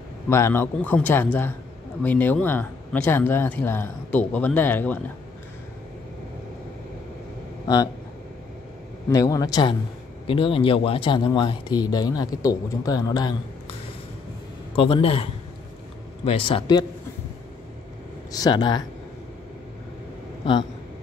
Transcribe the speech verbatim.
và nó cũng không tràn ra. Vì nếu mà nó tràn ra thì là tủ có vấn đề đấy các bạn nhé. À, nếu mà nó tràn cái nước này nhiều quá, tràn ra ngoài thì đấy là cái tủ của chúng ta nó đang có vấn đề về xả tuyết, xả đá. À,